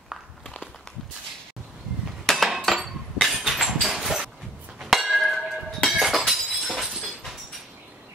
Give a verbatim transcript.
(no speech)